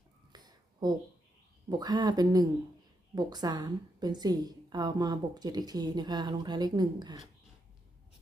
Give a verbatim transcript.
หกบวกห้าเป็นหนึ่งบวกสามเป็นสี่เอามาบวกเจ็ดอีกทีนะคะลงท้ายเลขหนึ่งค่ะ